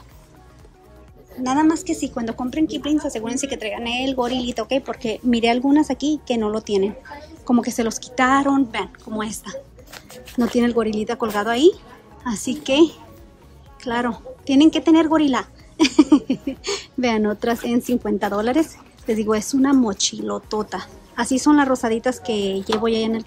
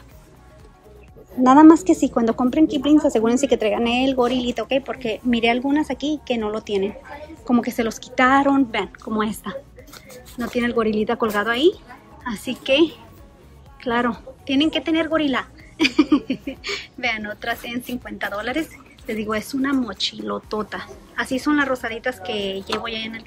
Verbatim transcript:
Nada más que sí, cuando compren Kiplings, asegúrense que traigan el gorilito, ¿ok? Porque miré algunas aquí que no lo tienen. Como que se los quitaron, ven, como esta. No tiene el gorilita colgado ahí. Así que, claro, tienen que tener gorila. Vean, otras en cincuenta dólares. Les digo, es una mochilotota. Así son las rosaditas que llevo ya en el